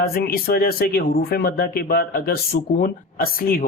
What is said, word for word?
लाजिम इस वजह से कि हुरूफ मद्दा के बाद अगर सुकून असली हो